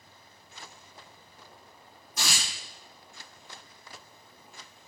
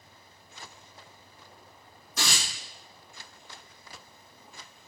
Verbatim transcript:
(no speech)